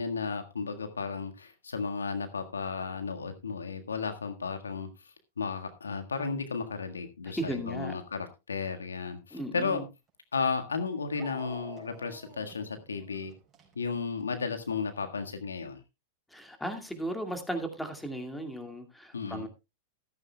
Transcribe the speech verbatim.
Yan na kumbaga parang sa mga napapanood mo, eh, wala kang parang ma ah, parang hindi ka maka-relate dun sa Ayun ibang nga. mga karakter, yan. Mm. Pero, ah, anong uri ng representasyon sa T V yung madalas mong napapansin ngayon? Ah, siguro mas tanggap na kasi ngayon yung pang Mm.